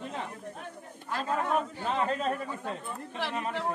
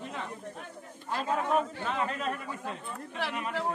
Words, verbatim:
আমার